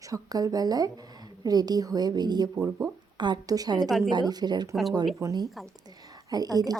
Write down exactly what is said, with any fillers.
সকালবেলায় রেডি হয়ে বেরিয়ে পড়বো। আর তো সারাদিন বাড়ি ফেরার কোনো গল্প নেই। আর এদিকে